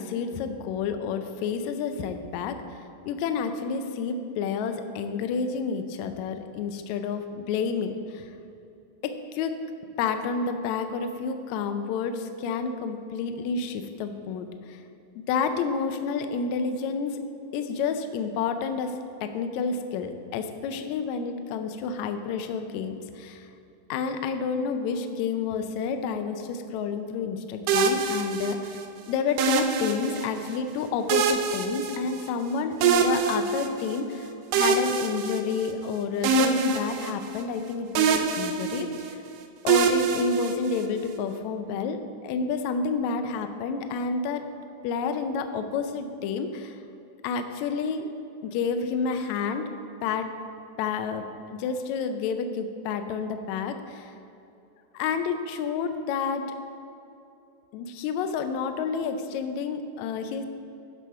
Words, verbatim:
exceeds a goal or faces a setback, you can actually see players encouraging each other instead of blaming. A quick pat on the back or a few calm words can completely shift the mood. That emotional intelligence is just important as technical skill, especially when it comes to high pressure games. And I don't know which game was it. I was just scrolling through Instagram, and uh, there were two teams, actually two opposite teams, and someone in the other team had an injury or uh, something bad happened. I think it was an injury, or the team wasn't able to perform well. Anyway, something bad happened, and the player in the opposite team actually gave him a hand pat, pat just uh, gave a quick pat on the back, and it showed that he was not only extending uh, his